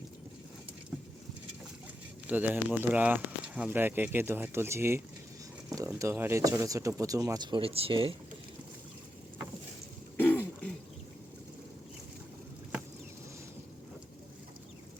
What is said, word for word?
তো দেখেন বন্ধুরা, আমরা একে একে দোহার তুলছি। তো দোহারে ছোট ছোট প্রচুর মাছ পড়েছে।